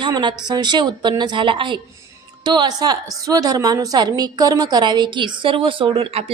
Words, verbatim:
मनात संशय उत्पन्न झाला आहे. तो असा स्वधर्मानुसार मी कर्म करावे की सर्व सोडून आपल्या